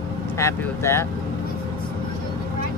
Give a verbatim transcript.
Happy with that.